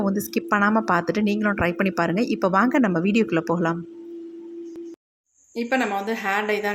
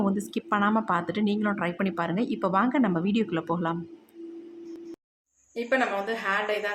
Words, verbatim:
வந்து ஸ்கிப் பண்ணாமல் பார்த்துட்டு நீங்களும் ட்ரை பண்ணி பாருங்கள். இப்போ வாங்க நம்ம வீடியோக்குள்ளே போகலாம். இப்போ நம்ம வந்து ஹேண்ட் ஐ தான்